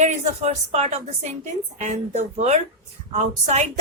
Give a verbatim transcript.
Here is the first part of the sentence, and the verb outside the